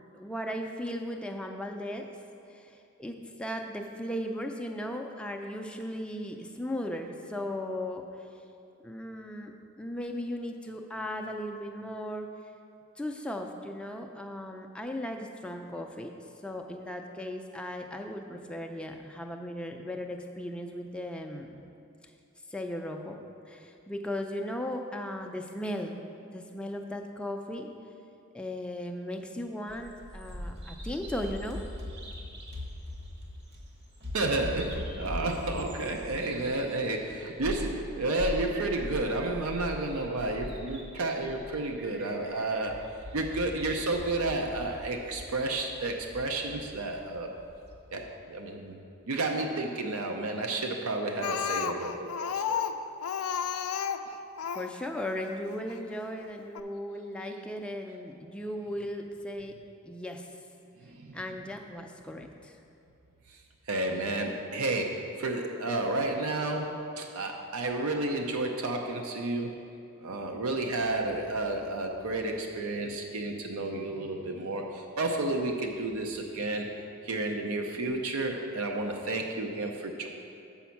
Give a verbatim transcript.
what I feel with the Juan Valdez, it's that the flavors, you know, are usually smoother. So mm, maybe you need to add a little bit more. Too soft, you know. Um, I like strong coffee, so in that case, I, I would prefer, yeah, have a better, better experience with the um, Sello Rojo, because you know uh, the smell, the smell of that coffee uh, makes you want uh, a tinto, you know. Uh, okay, hey man, hey, you're, yeah, you're pretty good. I'm, I'm not gonna lie, you're, you're, ki- you're pretty good. I, I, you're good. You're so good at uh, express expressions that, uh, yeah. I mean, you got me thinking now, man. I should have probably had a say. For sure, and you will enjoy it, and you will like it, and you will say yes. Anja was correct. Hey man, hey, for uh, right now, I, I really enjoyed talking to you. Uh, really had a, a, a great experience getting to know you a little bit more. Hopefully we can do this again here in the near future, and I want to thank you again for joining.